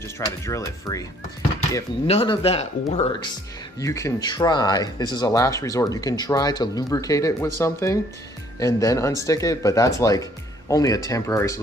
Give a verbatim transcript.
just try to drill it free. If none of that works, you can try, this is a last resort, you can try to lubricate it with something and then unstick it, but that's like only a temporary solution.